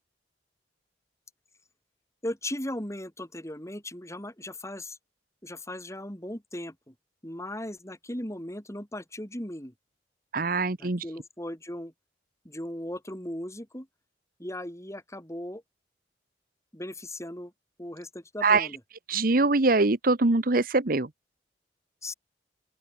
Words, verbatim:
Eu tive aumento anteriormente, já ma já faz já faz já um bom tempo, mas naquele momento não partiu de mim. Ah, Aquilo entendi. foi de um de um outro músico, e aí acabou beneficiando o restante da Ah, ele banda. pediu e aí todo mundo recebeu.